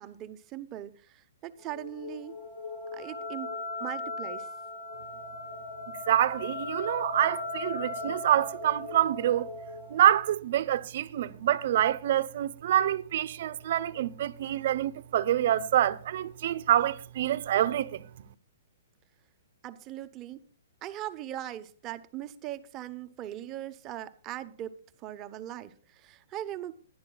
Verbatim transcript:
something simple that suddenly uh, it im- multiplies. Exactly. You know, I feel richness also comes from growth, not just big achievement, but life lessons, learning patience, learning empathy, learning to forgive yourself, and it changes how we experience everything. Absolutely. I have realized that mistakes and failures uh, add depth for our life. I remember